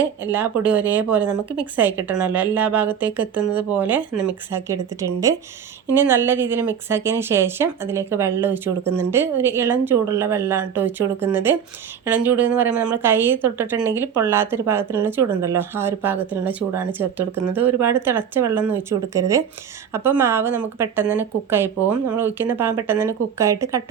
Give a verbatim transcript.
എല്ലാ പൊടിയും ഒരേപോലെ നമുക്ക് മിക്സായി കിട്ടണമല്ലോ. എല്ലാ ഭാഗത്തേക്ക് എത്തുന്നത് പോലെ ഒന്ന് മിക്സാക്കി എടുത്തിട്ടുണ്ട്. ഇനി നല്ല രീതിയിൽ മിക്സാക്കിയതിന് ശേഷം അതിലേക്ക് വെള്ളം ഒഴിച്ച് കൊടുക്കുന്നുണ്ട്. ഒരു ഇളം ചൂടുള്ള വെള്ളമാണ് കേട്ടോ ഒഴിച്ച് കൊടുക്കുന്നത്. ഇളം ചൂട് എന്ന് പറയുമ്പോൾ നമ്മൾ കൈ തൊട്ടിട്ടുണ്ടെങ്കിൽ പൊള്ളാത്തൊരു പാകത്തിനുള്ള ചൂടുണ്ടല്ലോ, ആ ഒരു പാകത്തിനുള്ള ചൂടാണ് ചേർത്ത് കൊടുക്കുന്നത്. ഒരുപാട് തിളച്ച വെള്ളം ഒന്നും ഒഴിച്ച് കൊടുക്കരുത്. അപ്പോൾ മാവ് നമുക്ക് പെട്ടെന്ന് തന്നെ കുക്കായി പോകും. നമ്മൾ ഒഴിക്കുന്ന പാകം പെട്ടെന്ന് തന്നെ കുക്കായിട്ട് കട്ട